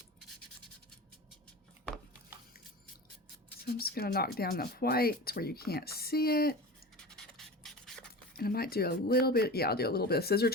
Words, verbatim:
So I'm just going to knock down the white to where you can't see it. And I might do a little bit, yeah, I'll do a little bit of scissor